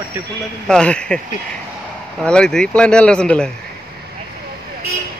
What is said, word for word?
നല്ല ഇത് ഈ പ്ലാന്റ് നല്ല രസമുണ്ടല്ലേ.